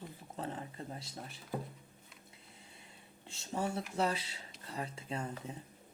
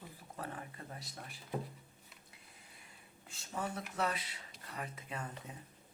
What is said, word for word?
Tuzluk var arkadaşlar. Düşmanlıklar kartı geldi.